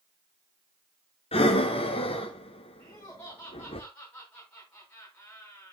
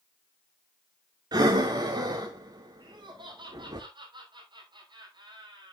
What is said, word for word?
(no speech)